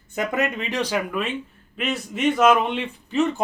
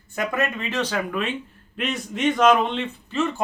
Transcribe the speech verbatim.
separate videos I am doing. These, these are only pure